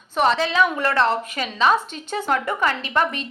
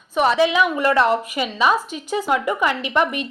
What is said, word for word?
So அதெல்லாம் உங்களோட option தான். ஸ்டிச்சஸ் மட்டும் கண்டிப்பாக பீட்